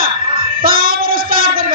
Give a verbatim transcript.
तापर स्टार्ट कर